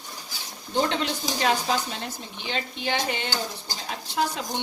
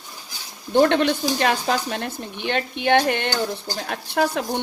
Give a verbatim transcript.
दो table spoon के आसपास मैंने इसमें घी ऐड किया है और उसको मैं अच्छा सा भून